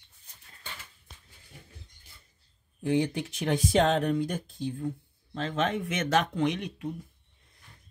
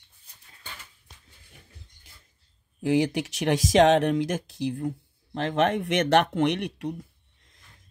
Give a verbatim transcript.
Eu ia ter que tirar esse arame daqui, viu? Mas vai vedar com ele e tudo.